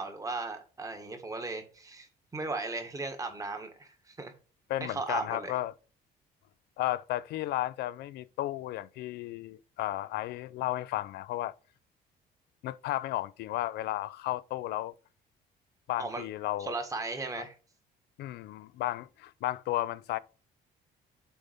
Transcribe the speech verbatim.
หรือว่าอะไรอย่างงี้ผมก็เลยไม่ไหวเลยเรื่องอาบน้ำเนี่ย เป็นให้เหมือนกัเขาอานบหมดเลยครับก็เอ่อแต่ที่ร้านจะไม่มีตู้อย่างที่เอ่อไอซ์เล่าให้ฟังนะเพราะว่านึกภาพไม่ออกจริงว่าเวลาเข้าตู้แล้วบางทีออกมันเราคนละไซส์ใช่ไหมอืมบางบางตัวมันไซส์